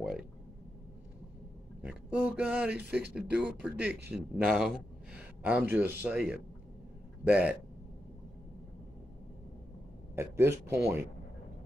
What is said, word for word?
way. Like, oh God, he's fixing to do a prediction. No, I'm just saying that at this point,